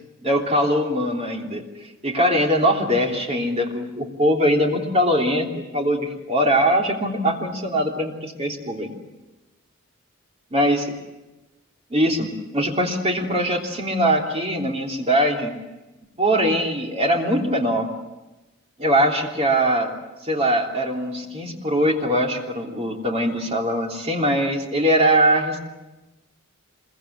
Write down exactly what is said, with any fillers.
É o calor humano ainda. E, cara, ainda é Nordeste ainda. O, o povo ainda é muito calorento, calor de fora, haja con- ar-condicionado para refrescar esse povo aí. Mas, isso, eu já participei de um projeto similar aqui na minha cidade, porém, era muito menor. Eu acho que a, sei lá, era uns quinze por oito eu acho que era o, o tamanho do salão assim, mas ele era